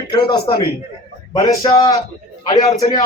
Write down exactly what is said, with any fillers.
खेळत असताना बऱ्याचशा अडीअडचणी